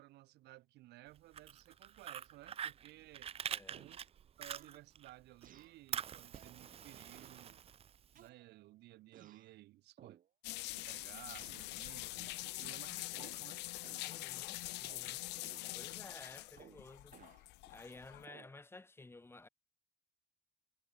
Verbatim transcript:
numa cidade que neva deve ser complexo, né? Porque é. a universidade ali pode ter muito perigo, né? O dia a dia ali é escorregar, é mais pouco, né? Pois é, é perigoso. Aí é mais, é mais chatinho. Uma...